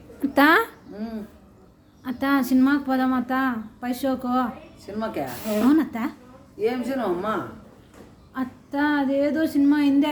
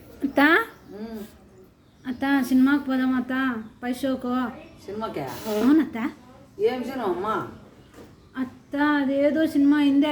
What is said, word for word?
అత్త అత్త సినిమాకి పోదాం అత్త పై షోకు. సినిమాకే? అవునత్త. ఏం సినిమా అమ్మా? అత్త అదేదో సినిమా అయింది